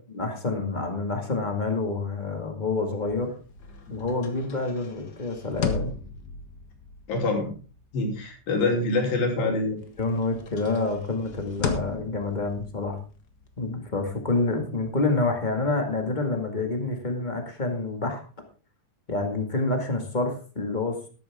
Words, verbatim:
من أحسن من أحسن أعماله وهو صغير، وهو كبير بقى جون ويك يا سلام. اه طبعا. ده ده في لا خلاف عليه. جون ويك ده قمة الجمدان بصراحة. ف- في كل من كل النواحي، يعني أنا نادرا لما بيعجبني فيلم أكشن بحت، يعني الفيلم الأكشن الصرف اللي هو